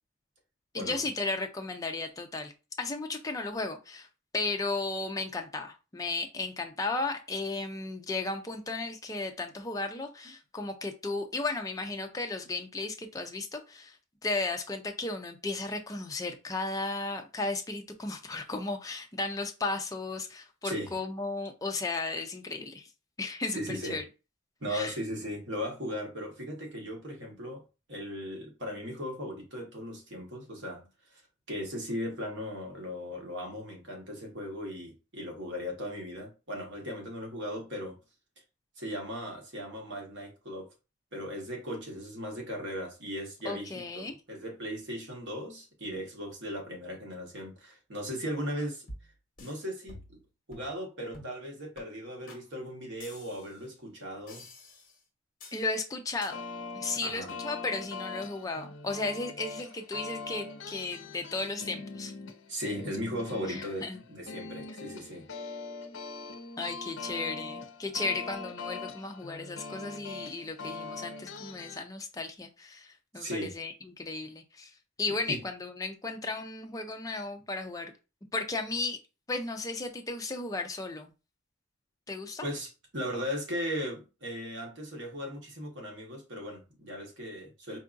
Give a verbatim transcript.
Y yo sí Bueno, te lo recomendaría total. Hace mucho que no lo juego, pero me encantaba, me encantaba. Em, llega un punto en el que de tanto jugarlo, como que tú, y bueno, me imagino que los gameplays que tú has visto, te das cuenta que uno empieza a reconocer cada, cada espíritu como por cómo dan los pasos, por sí, cómo, o sea, es increíble, es sí, sí, súper sí. chévere. No, sí, sí, sí, lo va a jugar, pero fíjate que yo, por ejemplo, el, para mí mi juego favorito de todos los tiempos, o sea, que ese sí de plano lo, lo amo, me encanta ese juego y, y lo jugaría toda mi vida. Bueno, últimamente no lo he jugado, pero se llama, se llama Midnight Club, pero es de coches, ese es más de carreras y es ya Ok. viejito. Es de PlayStation dos y de Xbox de la primera generación. No sé si alguna vez, no sé si jugado, pero tal vez de perdido haber visto algún video o haberlo escuchado. Lo he escuchado, sí lo he Ajá. escuchado, pero sí no lo he jugado. O sea, ese, ese es el que tú dices que, que de todos los tiempos. Sí, es mi juego favorito de, de siempre. Sí, sí, sí. Ay, qué chévere. Qué chévere cuando uno vuelve como a jugar esas cosas y, y lo que dijimos antes, como esa nostalgia, me Sí. parece increíble. Y bueno, y Y cuando uno encuentra un juego nuevo para jugar, porque a mí, pues no sé si a ti te guste jugar solo. ¿Te gusta? pues la verdad es que eh, antes solía jugar muchísimo con amigos, pero bueno, ya ves que suele